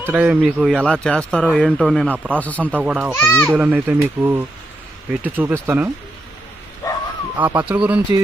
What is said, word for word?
Birthday మీకు ఎలా చేస్తారో ఏంటో నేను ఆ ప్రాసెస్ అంతా కూడా ఒక వీడియోలో అయితే మీకు పెట్టి చూపిస్తాను. ఆ పచ్చడి గురించి